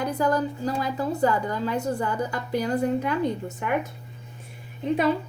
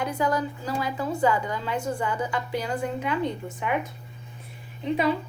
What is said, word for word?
ela não é tão usada, ela é mais usada apenas entre amigos, certo? Então,